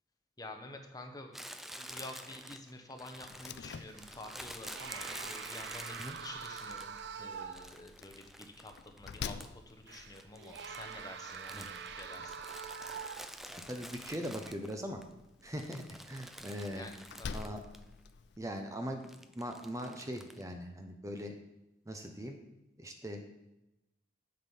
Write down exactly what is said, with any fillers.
Ya Mehmet kanka bu yaz bir İzmir falan yapmayı düşünüyorum tatil olarak ama e, bir yandan da yurt dışı düşünüyorum. Ee, böyle bir iki haftalığına bir Avrupa turu düşünüyorum ama sen ne dersin ya nasıl ne dersin? Ya tabii bütçeye de bakıyor biraz ama. Eee, Yani tabii. aa, yani ama ma, ma- şey yani hani böyle nasıl diyeyim işte